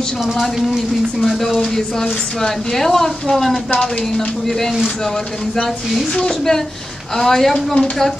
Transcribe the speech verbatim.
Učila mladim umjetnicima da ovdje izlažu svoja djela. Hvala Nataliji na povjerenju za organizaciju izložbe. Ja bih vam ukratko